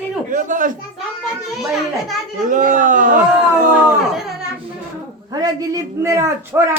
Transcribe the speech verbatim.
अरे दिलीप मेरा छोरा